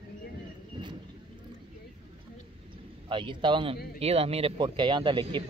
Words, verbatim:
Ahí estaban idas, mire, porque allá anda el equipo.